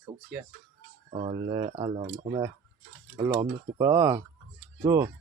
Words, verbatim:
thấu xe ờ là ăn lòm ông ơi ăn lòm được đó chú